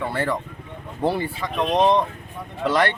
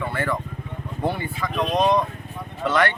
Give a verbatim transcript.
दंनाय दं बंनि साखाव बलाय